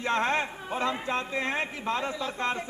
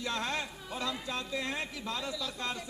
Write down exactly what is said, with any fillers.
किया है और हम चाहते हैं कि भारत सरकार